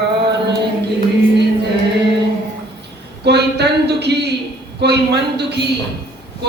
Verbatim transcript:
कोई तन दुखी, कोई मन दुखी,